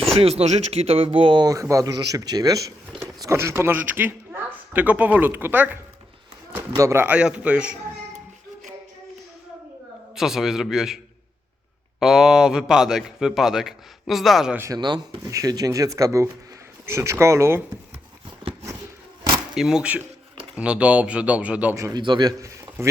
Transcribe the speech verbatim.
Przyniósł nożyczki, to by było chyba dużo szybciej, wiesz? Skoczysz po nożyczki? Tylko powolutku, tak? Dobra, a ja tutaj już... Co sobie zrobiłeś? O, wypadek, wypadek. No zdarza się, no. Dzisiaj Dzień Dziecka był w przedszkolu i mógł się... No dobrze, dobrze, dobrze, widzowie.